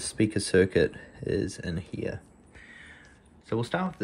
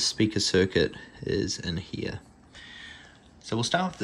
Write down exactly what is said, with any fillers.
speaker circuit is in here. So we'll start with